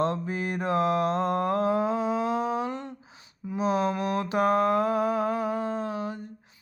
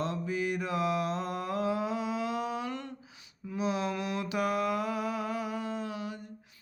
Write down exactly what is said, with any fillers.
অবিরল Mumtaz